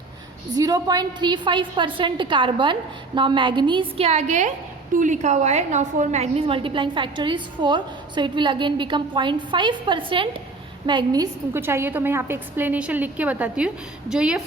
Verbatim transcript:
Zero point three five percent carbon. Now manganese के आगे to लिखा हुआ है. Now for manganese multiplying factor is four, so it will again become point five percent manganese. तुमको चाहिए तो मैं यहाँ पे एक्सप्लेनेशन लिख के बताती हूँ. जो ये